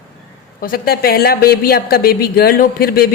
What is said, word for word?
हो सकता है पहला बेबी आपका बेबी गर्ल हो, फिर बेबी